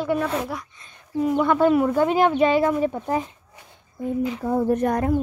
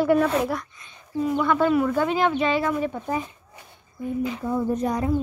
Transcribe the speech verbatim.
करना पड़ेगा, वहाँ पर मुर्गा भी नहीं अब जाएगा मुझे पता है। मुर्गा उधर जा रहा है।